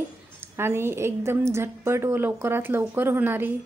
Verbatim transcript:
आणि एकदम झटपट व लवकरात लवकर होणारी